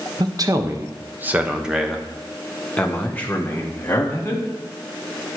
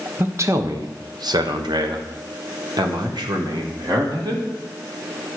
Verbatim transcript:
"But tell me," said Andrea, "am I to remain bareheaded?"